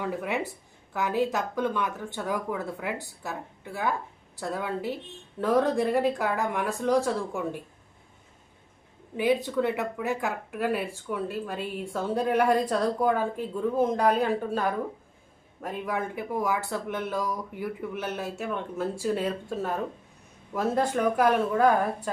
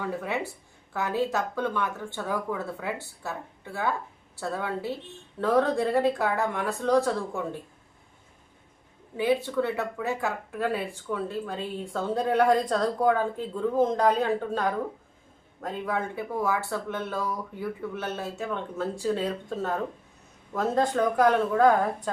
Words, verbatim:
చదవండి ఫ్రెండ్స్, కానీ తప్పులు మాత్రం చదవకూడదు ఫ్రెండ్స్. కరెక్ట్గా చదవండి. నోరు తిరగని కాడ మనసులో చదువుకోండి. నేర్చుకునేటప్పుడే కరెక్ట్గా నేర్చుకోండి. మరి ఈ సౌందర్యలహరి చదువుకోవడానికి గురువు ఉండాలి అంటున్నారు. మరి వాళ్ళకేమో వాట్సాప్లలో యూట్యూబ్లలో అయితే మనకి మంచిగా నేర్పుతున్నారు. వంద శ్లోకాలను కూడా